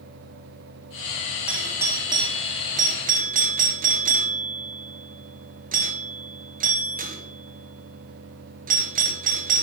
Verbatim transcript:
(no speech)